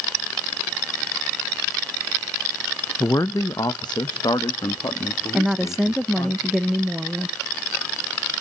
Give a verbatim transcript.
The worthy officer started from Putney police and not a cent of money to get any more with.